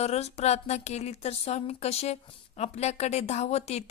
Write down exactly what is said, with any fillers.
दररोज प्रार्थना केली तर स्वामी कसे आपल्याकडे धावत येतील.